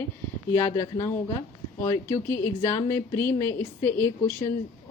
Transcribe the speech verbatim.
याद रखना होगा। और क्योंकि एग्ज़ाम में प्री में इससे एक क्वेश्चन